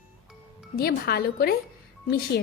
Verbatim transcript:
দিয়ে ভালো করে মিশিয়ে